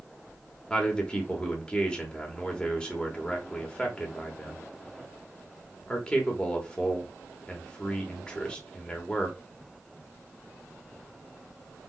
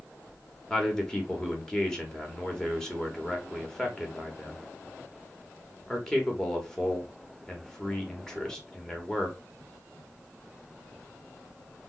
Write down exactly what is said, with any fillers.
neither the people who engage in them nor those who are directly affected by them are capable of full and free interest in their work.